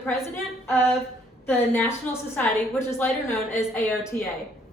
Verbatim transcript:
president of the National Society, which is later known as A O T A.